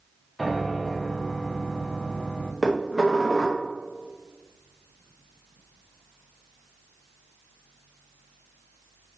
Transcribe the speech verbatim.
(no speech)